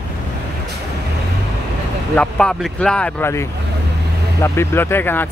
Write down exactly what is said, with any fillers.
la Public Library, la Biblioteca Nazionale